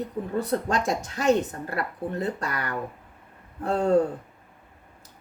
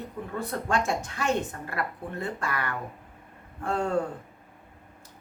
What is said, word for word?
ที่คุณรู้สึกว่าจะใช่สำหรับคุณหรือเปล่าเออ